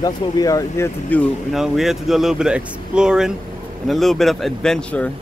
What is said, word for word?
That's what we are here to do. You know, we're here to do a little bit of exploring and a little bit of adventure